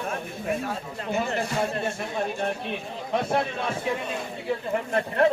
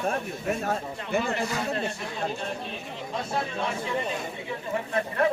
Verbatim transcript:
Ben de ben de askerinin yüzü gözü hürmetine